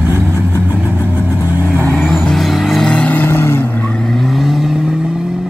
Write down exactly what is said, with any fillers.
(no speech)